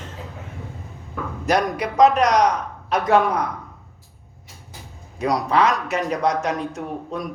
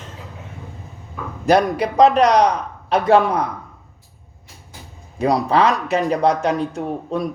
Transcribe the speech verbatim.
dan kepada agama, dimanfaatkan jabatan itu untuk